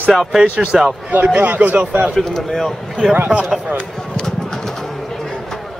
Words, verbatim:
Yourself, pace yourself. The Biggie goes out faster than the nail. Yeah,